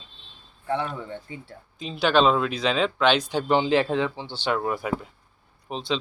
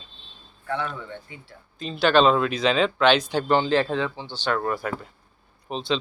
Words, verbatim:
colour হবে ভাই তিনটা তিনটা কালার হবে ডিজাইনের প্রাইস থাকবে অনলি এক হাজার পঞ্চাশ টাকা করে থাকবে হোলসেল